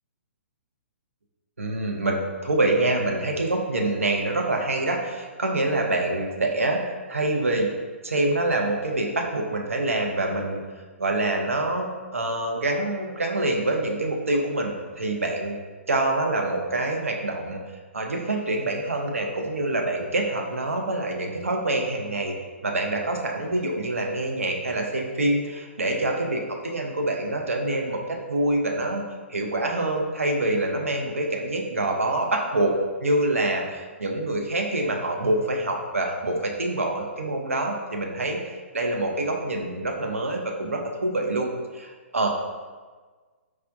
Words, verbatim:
Ừm, mình thú vị nha, mình thấy cái góc nhìn này nó rất là hay đó. Có nghĩa là bạn sẽ thay vì xem nó là một cái việc bắt buộc mình phải làm và mình, gọi là, nó, ờ, gắn gắn liền với những cái mục tiêu của mình, thì bạn cho nó là một cái hoạt động, ờ, giúp phát triển bản thân nè, cũng như là bạn kết hợp nó với lại những cái thói quen hàng ngày mà bạn đã có sẵn. Ví dụ như là nghe nhạc hay là xem phim để cho cái việc học tiếng Anh của bạn nó trở nên một cách vui và nó hiệu quả hơn, thay vì là nó mang một cái cảm giác gò bó, bắt buộc như là những người khác khi mà họ buộc phải học và buộc phải tiến bộ ở cái môn đó. Thì mình thấy đây là một cái góc nhìn rất là mới và cũng rất là thú vị luôn. Ờ.